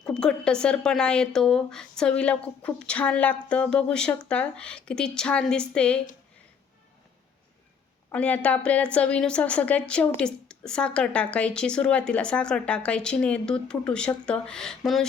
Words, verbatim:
खूप घट्टसरपणा येतो, चवीला खूप खूप छान लागतं. बघू शकता किती छान दिसते. आणि आता आपल्याला चवीनुसार सगळ्यात शेवटी साखर टाकायची. सुरुवातीला साखर टाकायची नाही, दूध फुटू शकतं म्हणून